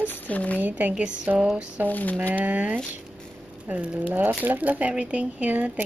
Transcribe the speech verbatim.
to me. Thank you so so much. I love love love everything here. Thank